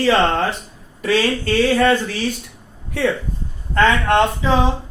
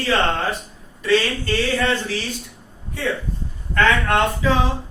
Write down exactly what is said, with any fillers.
hours train A has reached here, and after